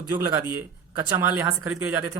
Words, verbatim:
उद्योग लगा दिए, कच्चा माल यहाँ से खरीद के ले जाते थे,